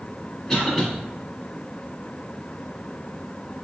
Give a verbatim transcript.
(no speech)